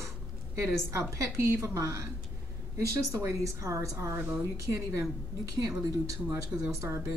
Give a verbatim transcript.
It is a pet peeve of mine. It's just the way these cards are, though. You can't even, you can't really do too much because they'll start bending.